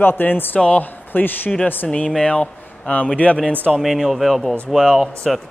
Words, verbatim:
About the install, please shoot us an email. Um, we do have an install manual available as well, so if